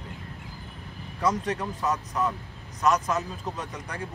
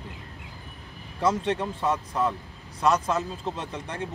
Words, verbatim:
कम से कम सात साल सात साल में उसको पता चलता है कि